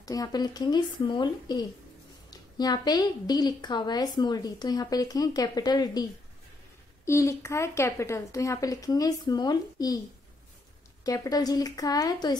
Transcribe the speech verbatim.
तो यहाँ पे लिखेंगे स्मॉल ए। यहाँ पे डी लिखा हुआ है स्मॉल डी, तो यहाँ पे लिखेंगे कैपिटल डी। ई लिखा है कैपिटल, तो यहाँ पे लिखेंगे स्मॉल ई। कैपिटल जी लिखा है तो